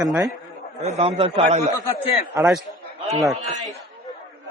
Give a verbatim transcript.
ভাই? এর দাম চাচ্ছে আড়াই লাখ। আড়াই লাখ।